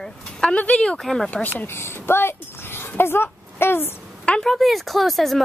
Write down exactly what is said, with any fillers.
I'm a video camera person, but as long as I'm probably as close as most.